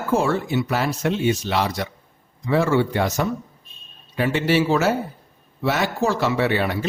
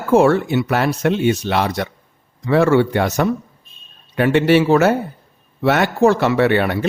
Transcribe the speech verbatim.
Black hole in plant cell is larger. വേറൊരു വ്യത്യാസം, രണ്ടിൻ്റെയും കൂടെ വാക്വോൾ കമ്പയർ ചെയ്യുകയാണെങ്കിൽ